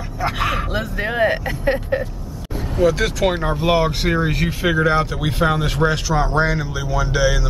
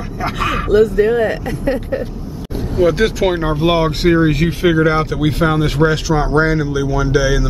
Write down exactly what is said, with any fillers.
Let's do it. Well, at this point in our vlog series, you figured out that we found this restaurant randomly one day in the